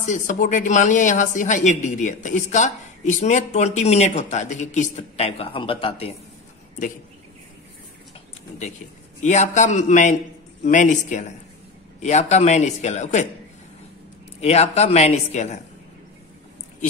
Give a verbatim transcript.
से सपोर्टेड मानिए यहाँ से यहाँ एक डिग्री है, तो इसका इसमें ट्वेंटी मिनट होता है। देखिए किस टाइप का हम बताते हैं। देखिए देखिए ये आपका मैन मैन स्केल है, ये आपका मैन स्केल है। ओके, ये आपका मैन स्केल है।